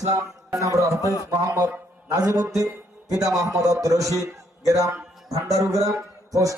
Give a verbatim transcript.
মোহাম্মদ নাজিমউদ্দিন, পিতা মোহাম্মদ আব্দুর রশিদ, গ্রাম ভান্ডারু গ্রাম, পোস্ট